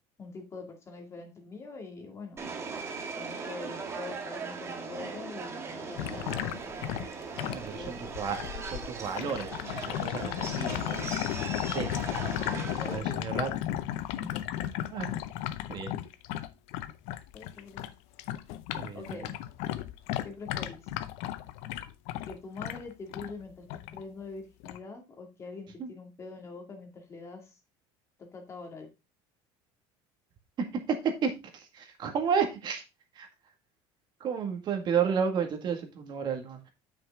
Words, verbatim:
un tipo de persona diferente al mío y bueno, creo que puedo estar bien con mi duelo y no tengo nada que hacer. Son tus, va- son tus valores, son cosas así. Sí, a ver, señor Rat. Ah, bien, muy Ok, bien. ¿qué preferís? ¿Que tu madre te pille mientras estás perdiendo la virginidad o que alguien te tire un pedo en la boca mientras le das tatata oral? ¿Cómo es? ¿Cómo me pueden pegar la boca que te estoy haciendo una hora? No.